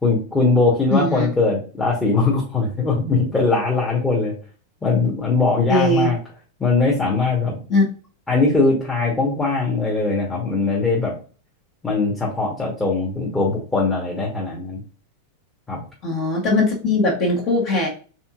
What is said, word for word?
คุณคุณโบคิดว่าคอือฮึนเกิดราศีมังกรมีเป็นล้านล้านคนเลยมันมันบอกยากมากเอมันไม่สามารถแบบอืมอันนี้คือทายกว้างๆเลยเลยนะครับมันไม่ได้แบบมันเฉพาะเจาะจงถึงตัวบุคคลอะไรได้ขนาดนั้นครับอ๋อแต่มันจะมีแบบเป็นคู่แพร